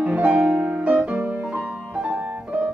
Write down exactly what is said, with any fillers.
(no speech)